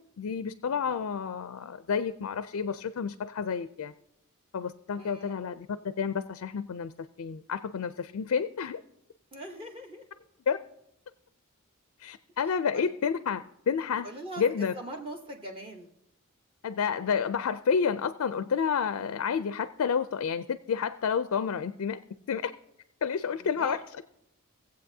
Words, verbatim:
دي مش طالعة زيِّك ما أعرفش إيه، بشرتها مش فاتحة زيِّك يعني، فبصيت لها كده قُلت لها: "لأ دي واخدة تان بس عشان إحنا كنا مسافرين." عارفة كنا مسافرين فين؟ بجد أنا بقيت تنحة، تنحة قولي لها أصل جدًا. السمار نُص الجمال. ده ده ده حرفيًا أصلًا قُلت لها: "عادي حتى لو س يعني ستي حتى لو سمرا أنتِ ما أنتِ ما" ما تخلّينيش أقول كلمة وحشة.